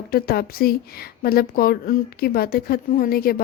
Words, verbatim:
doctor Taapsee मतलब court की बातें ख़त्म होने के बाद